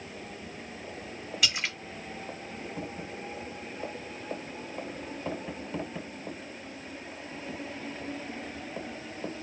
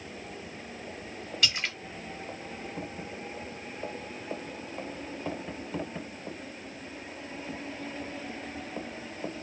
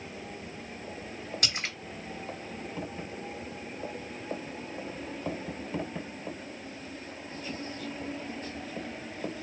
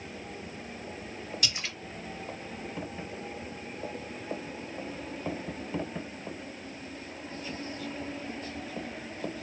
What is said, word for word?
(no speech)